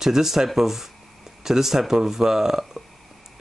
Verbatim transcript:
to this type of to this type of uh,